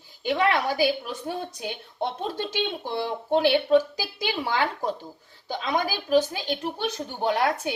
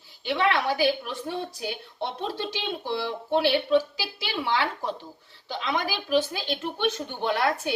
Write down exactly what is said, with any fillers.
এবার আমাদের প্রশ্ন হচ্ছে অপর দুটি কোণের প্রত্যেকটির মান কত। তো আমাদের প্রশ্নে এটুকুই শুধু বলা আছে